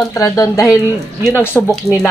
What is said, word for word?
kontra doon dahil yun ang subok nila.